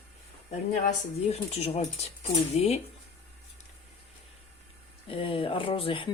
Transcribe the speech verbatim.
راني غاسل ديوث نتجرد بودي. آه الروز يحمر